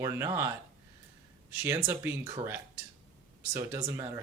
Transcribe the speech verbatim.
or not, she ends up being correct. So it doesn't matter